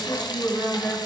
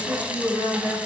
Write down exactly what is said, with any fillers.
Put you around that